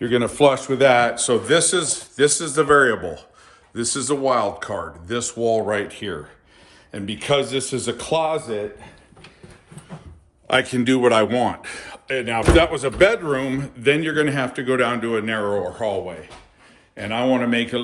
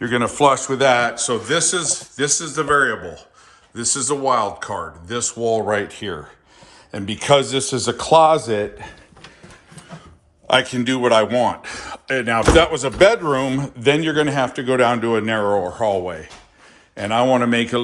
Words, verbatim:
You're going to flush with that. So this is, this is the variable. This is the wild card, this wall right here. And because this is a closet, I can do what I want. And now, if that was a bedroom, then you're going to have to go down to a narrower hallway. And I want to make it